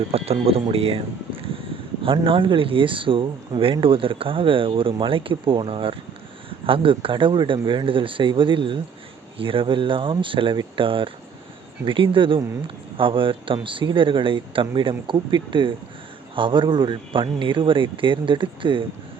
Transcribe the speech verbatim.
பத்தொன்பது முடிய. அந்நாள்களில் இயேசு வேண்டுவதற்காக ஒரு மலைக்கு போனார். அங்கு கடவுளிடம் வேண்டுதல் செய்வதில் இரவெல்லாம் செலவிட்டார். விடிந்ததும் அவர் தம் சீடர்களை தம்மிடம் கூப்பிட்டு அவர்களுள் பன்னிருவரை தேர்ந்தெடுத்து